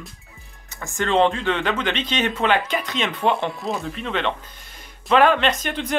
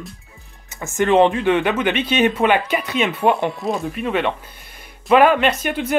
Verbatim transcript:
c'est le rendu d'Abu Dhabi qui est pour la quatrième fois en cours depuis Nouvel An. Voilà, merci à toutes et à tous.